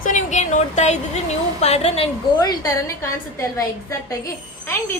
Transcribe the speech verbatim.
So ನಿಮ್ಗೆ ನೋಡ್ತಾ ಇದ್ರೆ ನ್ಯೂ ಪ್ಯಾಟರ್ನ್ ಅಂಡ್ ಗೋಲ್ಡ್ ತರನೇ ಕಾಣಿಸುತ್ತೆ ಅಲ್ವಾ ಎಕ್ಸಾಕ್ಟ್ ಆಗಿ. ಅಂಡ್